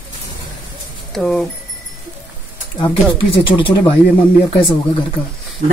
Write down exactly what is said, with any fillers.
तो आपके पीछे छोटे छोटे भाई है, मम्मी, अब कैसा होगा घर का?